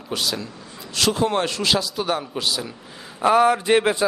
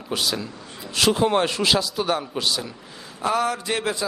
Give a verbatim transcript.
করছেন, সুখময় সুস্বাস্থ্য দান করছেন। আর যে বেচারা